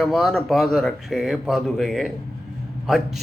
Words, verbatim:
பாதரட்சையே பாதுகையே அச்ச